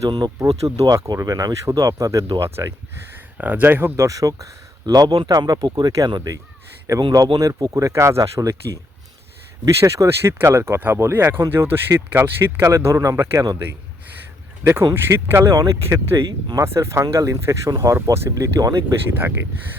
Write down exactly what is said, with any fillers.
জন্য প্রচুর দোয়া করবেন, আমি শুধু আপনাদের দোয়া চাই। যাই হোক দর্শক, লবণটা আমরা পুকুরে কেন দেই এবং লবণের পুকুরে কাজ আসলে কি, বিশেষ করে শীতকালের কথা বলি। এখন যেহেতু শীতকাল, শীতকালে ধরুন আমরা কেন দেই, দেখুন শীতকালে অনেক ক্ষেত্রেই মাছের ফাঙ্গাল ইনফেকশন হওয়ার পসিবিলিটি অনেক বেশি থাকে।